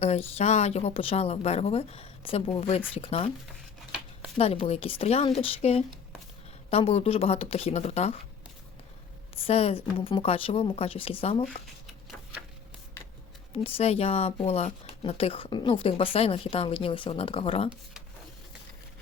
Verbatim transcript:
Я його почала в берегове. Це був вид з вікна. Далі були якісь трояндочки. Там було дуже багато птахів на дротах. Це Мукачево, Мукачевський замок. Це я була на тих, ну, в тих басейнах, і там виднілася одна така гора.